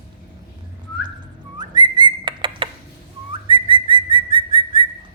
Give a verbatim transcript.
(no speech)